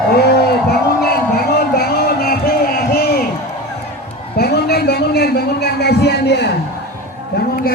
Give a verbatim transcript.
Eh, bangunkan, bangun, bangun, Aki, Aki. Bangunkan, bangunkan, bangunkan, kasihan dia. Bangunkan.